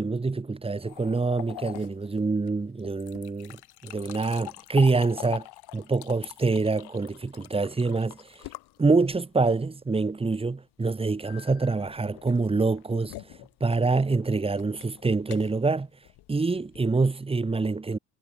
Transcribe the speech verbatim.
Tenemos dificultades económicas, venimos de un, de un- de una crianza un poco austera, con dificultades y demás. Muchos padres, me incluyo, nos dedicamos a trabajar como locos para entregar un sustento en el hogar y hemos eh, malentendido